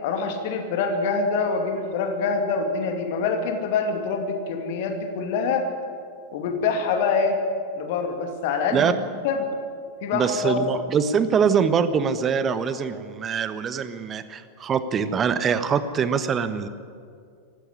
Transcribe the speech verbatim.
اروح اشتري الفراخ جاهزه واجيب الفراخ جاهزه والدنيا دي، ما بالك انت بقى اللي بتربي الكميات دي كلها وبتبيعها بقى ايه لبره، بس على الاقل لا بتكسب في بقى بس الم... خطوات. بس انت لازم برضو مزارع ولازم عمال ولازم خط إدعان- آه، خط مثلا